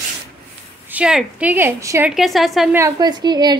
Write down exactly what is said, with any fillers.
Shirt, ठीक है। Shirt के साथ साथ मैं आपको इसकी एयर